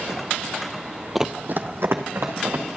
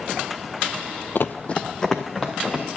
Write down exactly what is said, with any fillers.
(no speech)